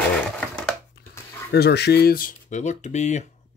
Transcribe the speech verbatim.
So here's our sheaths. They look to be